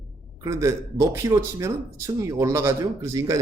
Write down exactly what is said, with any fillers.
그런데 높이로 치면은 층이 올라가죠. 그래서 인간이